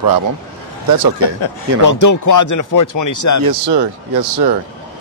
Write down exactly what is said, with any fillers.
problem. That's okay. You know. Well, dual quads in a four twenty-seven. Yes, sir. Yes, sir.